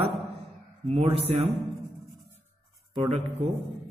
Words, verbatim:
mould से हम product को